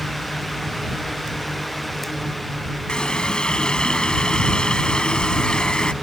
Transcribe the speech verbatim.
(no speech)